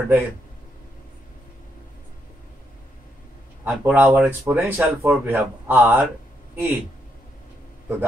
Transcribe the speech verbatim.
the and for our exponential form we have R e